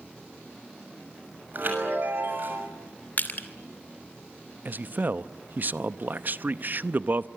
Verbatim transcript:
As he fell, he saw a black streak shoot above